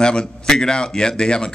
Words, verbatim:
haven't figured out yet. They haven't